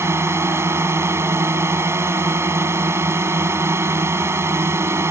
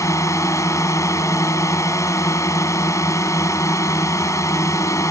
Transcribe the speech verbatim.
(no speech)